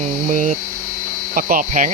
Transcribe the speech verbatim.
มือประกอบแผง